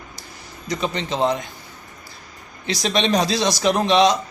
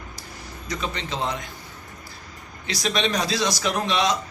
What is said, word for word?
जो कपिंग कवार है। इससे पहले मैं हदीस अर्ज़ करूँगा